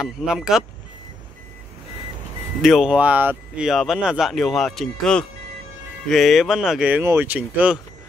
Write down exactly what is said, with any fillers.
năm cấp. Điều hòa thì vẫn là dạng điều hòa chỉnh cơ. Ghế vẫn là ghế ngồi chỉnh cơ.